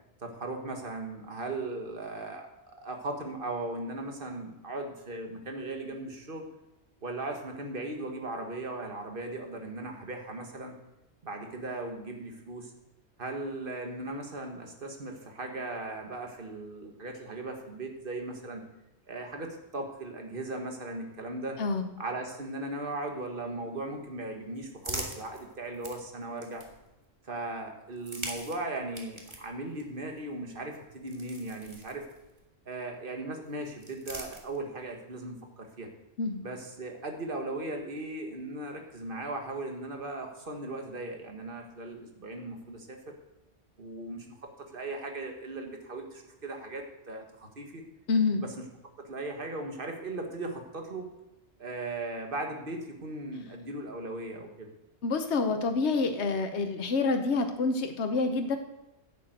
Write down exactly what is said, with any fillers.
طب هروح مثلا، هل آه، اخاطر او ان انا مثلا اقعد في مكان غالي جنب الشغل، ولا اقعد في مكان بعيد واجيب عربيه، والعربيه دي اقدر ان انا هبيعها مثلا بعد كده وتجيب لي فلوس؟ هل ان انا مثلا استثمر في حاجه بقى في الحاجات اللي هجيبها في البيت، زي مثلا آه، حاجات الطبخ، الاجهزه مثلا، الكلام ده، اه. على اساس ان انا ناوي اقعد، ولا الموضوع ممكن ما يعجبنيش واخلص العقد بتاعي اللي هو السنه وارجع؟ فالموضوع يعني عامل لي دماغي ومش عارف ابتدي منين، يعني مش عارف. آه يعني مس- ماشي، البيت ده اول حاجه اكيد لازم نفكر فيها، مم. بس ادي الاولويه لايه؟ ان انا اركز معاه واحاول ان انا بقى، خصوصا ان الوقت ضيق، يعني انا خلال الاسبوعين المفروض اسافر، ومش مخطط لاي حاجه الا البيت. حاولت اشوف كده حاجات آه، تخطيفي، بس مش مهم. مخطط لاي حاجه، ومش عارف ايه اللي ابتدي اخطط له آه بعد البيت يكون اديله الاولويه او كده. بص، هو طبيعي، آه، الحيرة دي هتكون شيء طبيعي جدا